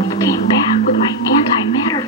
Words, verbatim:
came back with my antimatter